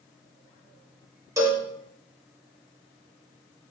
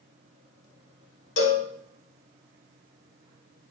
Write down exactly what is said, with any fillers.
(no speech)